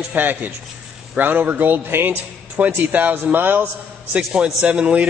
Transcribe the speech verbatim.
package. Brown over gold paint, twenty thousand miles, six point seven liter.